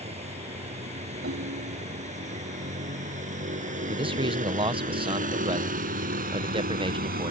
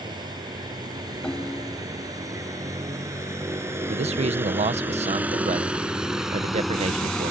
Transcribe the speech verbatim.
For this reason, the loss of the sun, the weather, or the deprivation of water